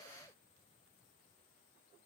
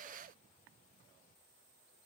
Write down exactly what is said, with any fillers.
(no speech)